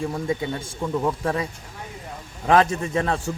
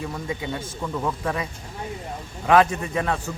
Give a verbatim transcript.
ಮುಂದಕ್ಕೆ ನಡೆಸಿಕೊಂಡು ಹೋಗ್ತಾರೆ. ರಾಜ್ಯದ ಜನ